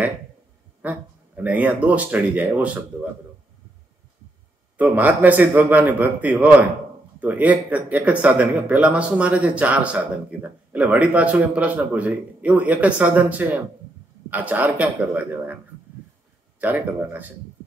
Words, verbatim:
અને અહીંયા દોષ ટળી જાય એવો શબ્દ વાપરો. તો મહાત્મા સિદ્ધ ભગવાનની ભક્તિ હોય તો એક એક જ સાધન. પેલામાં શું મારે છે? ચાર સાધન કીધા. એટલે વળી પાછું એમ પ્રશ્ન પૂછે, એવું એક જ સાધન છે એમ? આ ચાર ક્યાં કરવા જવાય? એમ ચારે કરવાના છે.